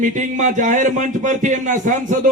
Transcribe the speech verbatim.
મીટિંગમાં જાહેર મંચ પરથી એમના સાંસદો